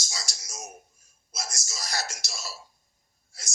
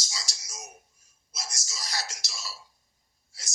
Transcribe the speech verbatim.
trying to know what is going to happen to her.